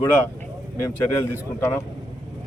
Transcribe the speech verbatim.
కూడా మేము చర్యలు తీసుకుంటున్నాం.